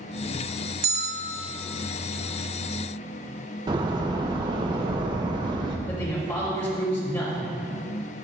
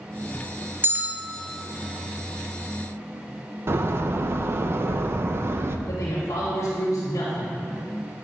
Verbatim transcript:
But they have followers proves nothing.